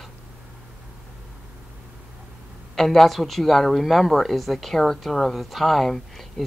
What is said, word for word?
And that's what you got to remember, is the character of the time is